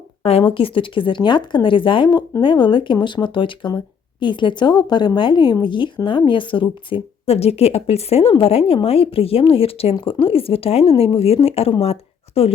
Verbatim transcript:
Маємо кісточки зернятка, нарізаємо невеликими шматочками. Після цього перемелюємо їх на м'ясорубці. Завдяки апельсинам варення має приємну гірчинку, ну і, звичайно, неймовірний аромат.